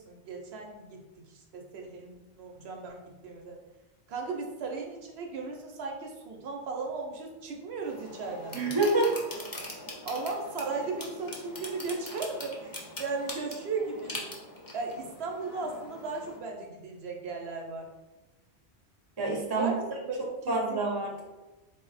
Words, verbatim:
Geçen gittik işte senin Nurcan ben gittiğimizde. Kanka biz sarayın içinde görürsün sanki sultan falan olmuşuz. Çıkmıyoruz içeriden. Allah sarayda bir insan gibi geçiyor mu? Yani geçiyor gibi. Yani İstanbul'da aslında daha çok bence gidilecek yerler var. Ya Var mı İstanbul'da böyle çok fazla var.